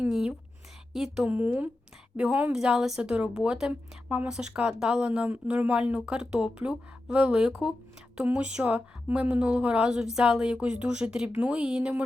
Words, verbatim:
І тому бігом взялася до роботи. Мама Сашка дала нам нормальну картоплю, велику, тому що ми минулого разу взяли якусь дуже дрібну і її неможливо